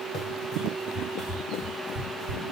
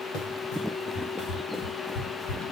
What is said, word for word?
(no speech)